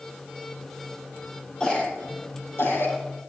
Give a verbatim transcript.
(no speech)